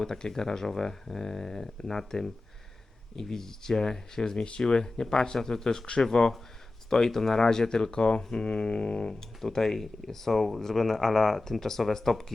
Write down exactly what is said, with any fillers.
takie garażowe na tym i widzicie, się zmieściły. Nie patrzcie na to, to jest krzywo, stoi to na razie, tylko mm, tutaj są zrobione ala tymczasowe stopki